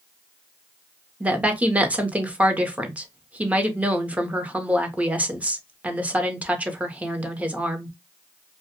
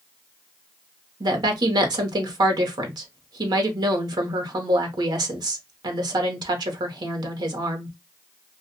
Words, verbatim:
That Becky meant something far different, he might have known from her humble acquiescence and the sudden touch of her hand on his arm.